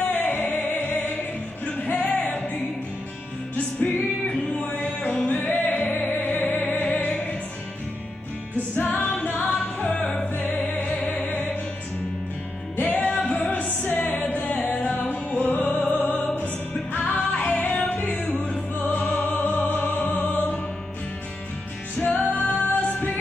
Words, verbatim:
Cause I'm not perfect. Never said that I was, but I am beautiful. Just